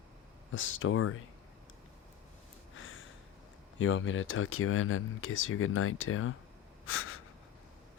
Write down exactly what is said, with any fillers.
A story. You want me to tuck you in and kiss you goodnight too?